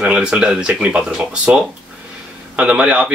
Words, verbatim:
நாங்கள் ரிசல்ட் அது செக் பண்ணி பார்த்துருக்கோம். ஸோ அந்த மாதிரி ஆஃபீஸ்